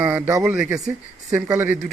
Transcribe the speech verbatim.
double রেখেছি, same colour এই দুটো